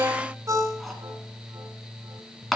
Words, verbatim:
(no speech)